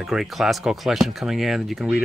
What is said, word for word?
A great classical collection coming in that you can read